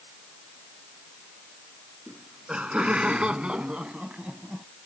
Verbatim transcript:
(no speech)